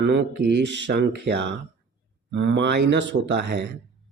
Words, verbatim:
स्थानों की संख्या माइनस होता है